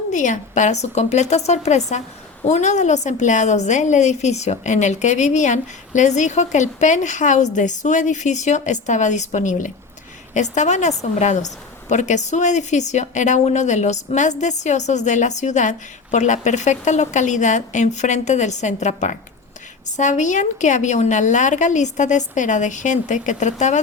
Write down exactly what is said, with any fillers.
Un día, para su completa sorpresa, uno de los empleados del edificio en el que vivían les dijo que el penthouse de su edificio estaba disponible. Estaban asombrados, porque su edificio era uno de los más deseosos de la ciudad por la perfecta localidad enfrente del Central Park. Sabían que había una larga lista de espera de gente que trataba